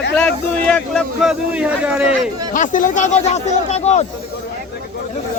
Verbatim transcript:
এক লাখ দুই, এক লক্ষ দুই হাজারে। হাসিলের কাগজ, হাসিলের কাগজ।